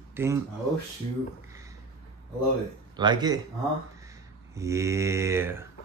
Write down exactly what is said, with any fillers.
Ding. Oh, shoot. I love it. Like it? Uh-huh. Yeah.